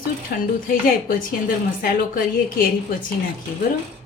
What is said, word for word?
ઠંડુ થઈ જાય પછી અંદર મસાલો કરીએ, કેરી પછી નાખીએ. બરાબર.